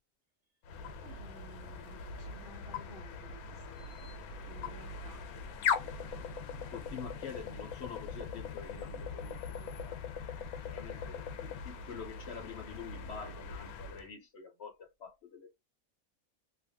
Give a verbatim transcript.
Continuo a chiederti, non sono così attento ai quello che c'era prima di lui in bar, avrei visto che a volte ha fatto delle